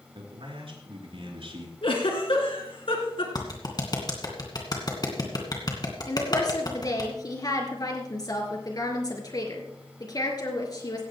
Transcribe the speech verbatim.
Can I ask you to begin the sheet? In the course of the day, he had provided himself with the garments of a trader, the character which he was